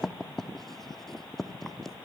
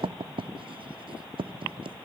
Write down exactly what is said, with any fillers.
(no speech)